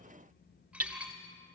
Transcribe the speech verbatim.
(no speech)